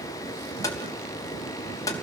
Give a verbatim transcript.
(no speech)